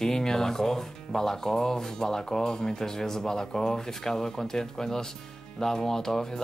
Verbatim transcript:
Tinha. Balakov. Balakov, Balakov, muitas vezes o Balakov. E ficava contente quando eles davam um autógrafo.